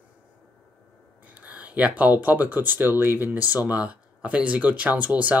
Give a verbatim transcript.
yeah, Paul Pogba could still leave in the summer. I think there's a good chance we'll sell